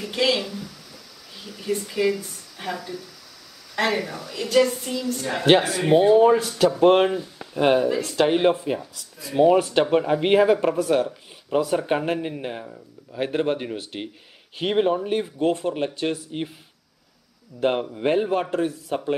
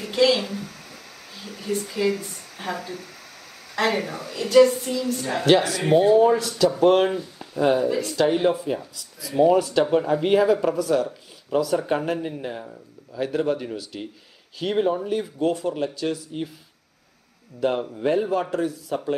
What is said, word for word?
he came, his kids have to, I don't know, it just seems yeah. like... Yeah, small, stubborn uh, style of, yeah, small, stubborn. Uh, we have a professor, Professor Kannan in uh, Hyderabad University. He will only go for lectures if the well water is supplied